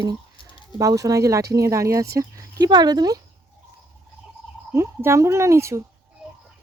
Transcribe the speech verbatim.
বাবু সোনাই যে লাঠি নিয়ে দাঁড়িয়ে আছে। কি পারবে তুমি? হুম, জামরুল না নিচু?